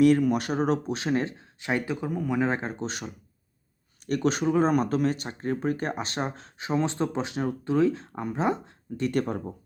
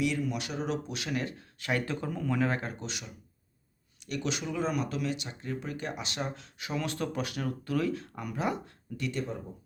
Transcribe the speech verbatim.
মীর মশাররফ হোসেনের সাহিত্যকর্ম মনে রাখার কৌশল। এই কৌশলগুলোর মাধ্যমে চাকরির পরীক্ষায় আসা সমস্ত প্রশ্নের উত্তরই আমরা দিতে পারবো।